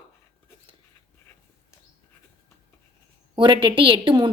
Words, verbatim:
ஒரு எட்டு எட்டு மூன்று